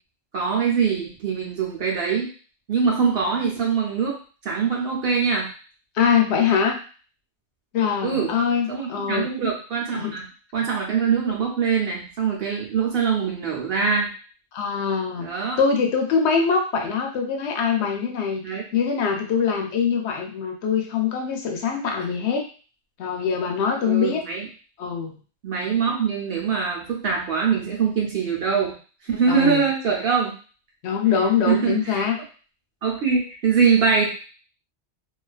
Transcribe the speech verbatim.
Có cái gì thì mình dùng cái đấy, nhưng mà không có thì xông bằng nước trắng vẫn ô kê nha. À, vậy hả? Trời Ừ, ơi, xông bằng nước trắng ồ. cũng được, quan trọng là quan trọng là cái hơi nước nó bốc lên này, xong rồi cái lỗ chân lông của mình nở ra. À, Đó. tui thì tui cứ máy móc vậy đó, tui cứ thấy ai bày thế này Đấy. như thế nào thì tui làm y như vậy, mà tui không có cái sự sáng tạo gì hết. Rồi giờ bà nói tui mới Ừ, biết. máy Ừ. máy móc nhưng nếu mà phức tạp quá mình sẽ không kiên trì được đâu. Ừ. Chuẩn không? Đúng, đúng, đúng, chính xác. Có khi gì bày